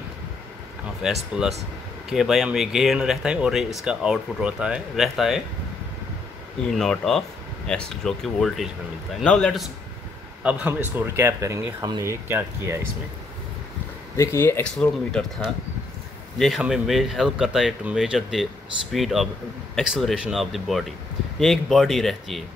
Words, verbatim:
Of S plus के भाई हम ये गेन रहता है और ये इसका आउटपुट होता है रहता है ई नॉट ऑफ एस जो कि वोल्टेज में मिलता है। नाउ लेट अस अब हम इसको रिकैप करेंगे हमने ये क्या किया है इसमें। देखिए ये एक्सेलरोमीटर था, ये हमें हेल्प करता है to measure the speed of acceleration of the body. ये एक बॉडी रहती है,